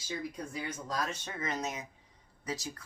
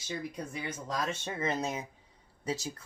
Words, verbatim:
Sure, because there's a lot of sugar in there that you